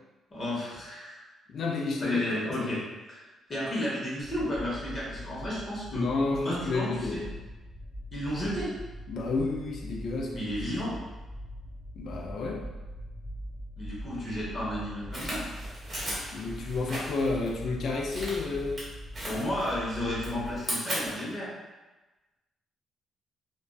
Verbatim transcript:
Oh, Non, mais je aïe, t'avais aïe, aïe, OK. Et après, il l'avait dégusté ou pas le version Icap? Parce qu'en vrai, je pense que Non, non, non, tu l'as maintenant, bouffé. c'est ils l'ont jeté, Bah oui, oui, oui, c'est dégueulasse, mais oui. il est vivant. Bah ouais. Mais du coup, tu jettes pas un animal comme ça. Mais tu veux en faire quoi? euh, Tu veux le caresser? euh Pour moi, ils auraient dû remplacer ça et le mettre vert.